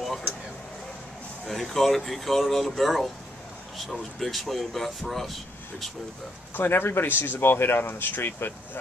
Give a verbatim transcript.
Walker. Yeah. And he caught it. He caught it on the barrel. So it was a big swing of the bat for us. Big swing of the bat. Clint, everybody sees the ball hit out on the street, but. Uh